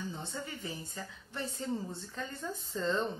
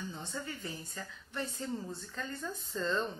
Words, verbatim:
A nossa vivência vai ser musicalização.